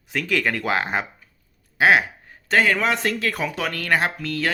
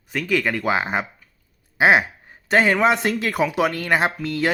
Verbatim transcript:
สิงเกตกันดีกว่าครับอ่ะจะเห็นว่าสิงเกตของตัวนี้นะครับมีเยอะ